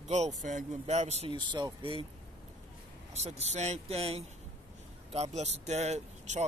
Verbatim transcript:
Go, fam. You embarrassing yourself, B. I said the same thing. God bless the dead. Charlie.